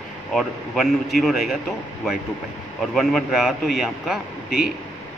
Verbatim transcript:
और one zero रहेगा तो वाई टू पाई, और वन वन रहा तो ये आपका डी